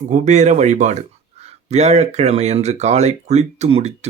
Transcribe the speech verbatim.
குபேர வழிபாடு. வியாழக்கிழமை அன்று காலை குளித்து முடித்து